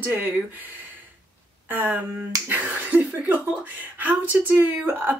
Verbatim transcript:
do um I forgot how to do a